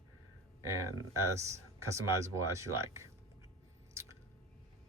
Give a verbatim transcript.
and as customizable as you like.